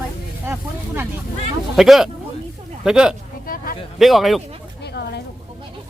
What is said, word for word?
ไทเกอร์ไทเกอร์เลขออกอะไรลูกเลขออกอะไรลูก